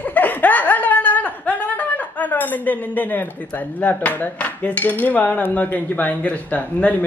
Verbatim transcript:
വേണ്ട വേണ്ട വേണ്ട എന്റെ എന്റെ അടുത്ത് തല്ലാട്ടോ ഇവിടെ ചെമ്മീൻ വേണം എന്നൊക്കെ എനിക്ക് ഭയങ്കര ഇഷ്ടമാണ്. ഇന്നലെ